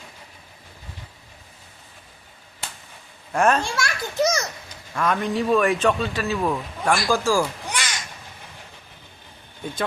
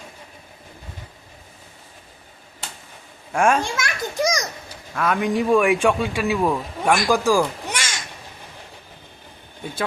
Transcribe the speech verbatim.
হ্যাঁ আমি নিব, এই চকলেটটা নিব। দাম কত?